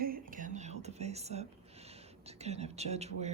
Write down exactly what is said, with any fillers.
Okay, again, I hold the vase up to kind of judge where